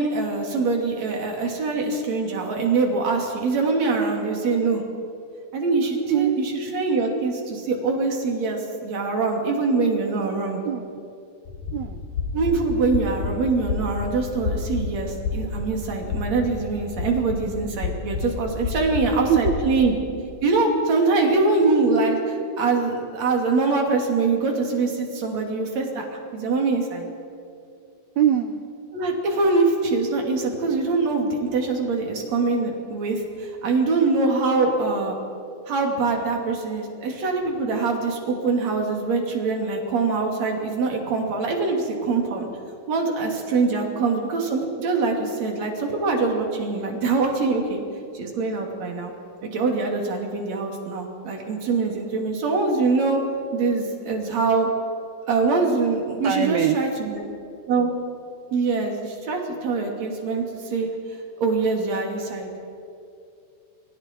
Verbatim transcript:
uh, somebody, uh, especially a stranger or a neighbor, asks you, "Is your mommy around?" You say no. I think you should tell, you should train your kids to say always say yes, you are around, even when you're not around. Even when you are when you're not around, just tell them say yes. in- I'm inside. My dad is even inside. Everybody is inside. You're just outside. Especially when you're outside playing. You know, sometimes even you like as as a normal person when you go to visit somebody, you first that is the mommy inside. Like even if she's not inside, because you don't know the intention somebody is coming with, and you don't know how uh how bad that person is. Especially people that have these open houses where children like come outside. It's not a compound. Like even if it's a compound, once a stranger comes, because some just like you said, like some people are just watching you, like they're watching you. Okay, she's going out by now. Okay, all the adults are leaving their house now. Like in two minutes, in three minutes. So once you know this is how, uh, once you, you should just try Timing. to. Well, yes, you should try to tell your kids when to say, "Oh yes, you are inside."